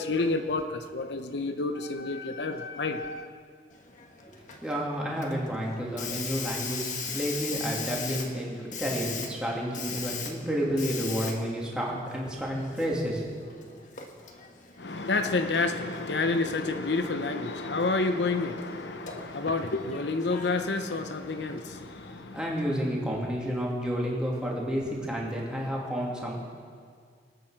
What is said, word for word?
reading a podcast. What else do you do to simulate your time mind? Yeah, I have been trying to learn a new language. Lately, I've dabbled into Italian. It's challenging but incredibly rewarding when you start understanding phrases. That's fantastic. Italian is such a beautiful language. How are you going about it? Duolingo classes or something else? I'm using a combination of Duolingo for the basics and then I have found some